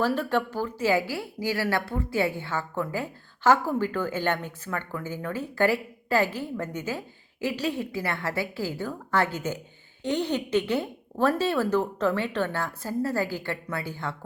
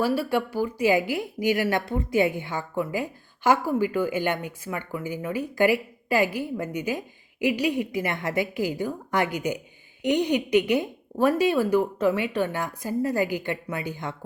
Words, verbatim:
ಒಂದು ಕಪ್ ಪೂರ್ತಿಯಾಗಿ ನೀರನ್ನು ಪೂರ್ತಿಯಾಗಿ ಹಾಕ್ಕೊಂಡೆ. ಹಾಕ್ಕೊಂಡ್ಬಿಟ್ಟು ಎಲ್ಲ ಮಿಕ್ಸ್ ಮಾಡ್ಕೊಂಡಿದ್ದೀನಿ. ನೋಡಿ ಕರೆಕ್ಟಾಗಿ ಬಂದಿದೆ. ಇಡ್ಲಿ ಹಿಟ್ಟಿನ ಹದಕ್ಕೆ ಇದು ಆಗಿದೆ. ಈ ಹಿಟ್ಟಿಗೆ ಒಂದೇ ಒಂದು ಟೊಮೆಟೊನ ಸಣ್ಣದಾಗಿ ಕಟ್ ಮಾಡಿ ಹಾಕು